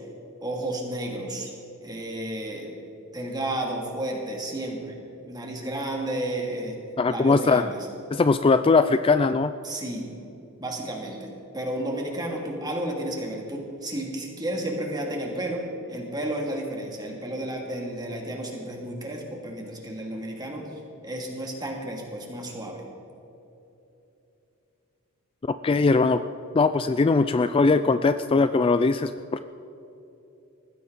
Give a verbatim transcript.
ojos negros, eh, delgado, fuerte, siempre, nariz grande, Ajá, como labios esta, grandes. esta musculatura africana, ¿no? Sí, básicamente. Pero un dominicano, tú algo le tienes que ver. Tú, si, si quieres, siempre fíjate en el pelo. El pelo es la diferencia. El pelo de la, del, del haitiano siempre es muy crespo, pero mientras que el del dominicano es, no es tan crespo, es más suave. Ok, hermano. No, pues entiendo mucho mejor ya el contexto, ya que me lo dices.